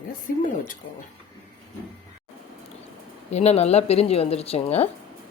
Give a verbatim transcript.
சிம்மில் வச்சுக்கோங்க. எண்ணெய் நல்லா பிரிஞ்சு வந்துருச்சுங்க.